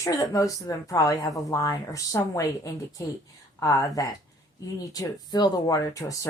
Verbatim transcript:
sure that most of them probably have a line or some way to indicate uh, that you need to fill the water to a certain